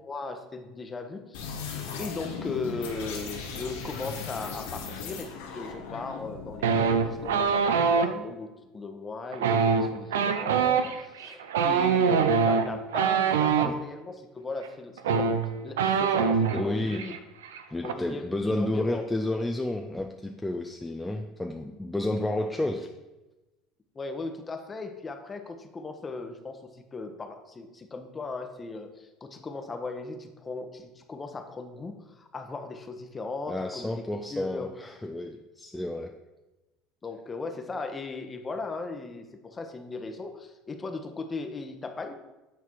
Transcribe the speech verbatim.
Moi, c'était déjà vu. Et donc, euh, je commence à, à partir et puis je pars euh, dans les je commence à parler autour de moi. Et la base, réellement, c'est que voilà, c'est le c'est oui, mais tu as besoin d'ouvrir tes horizons un petit peu aussi, non? Enfin, besoin de voir autre chose. Oui, oui, tout à fait. Et puis après, quand tu commences, euh, je pense aussi que par, c'est, c'est comme toi, hein, c'est, euh, quand tu commences à voyager, tu, prends, tu, tu commences à prendre goût à voir des choses différentes, à À cent des pour cent, cultures. oui, c'est vrai. Donc, euh, ouais, c'est ça. Et, et voilà, hein, et c'est pour ça, c'est une des raisons. Et toi, de ton côté, tu n'as pas eu?